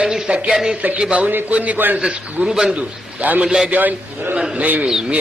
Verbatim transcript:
सख्यानी सखी भाऊनी कोणी कोणाचं गुरुबंधू काय म्हटलंय देवानी नाही मी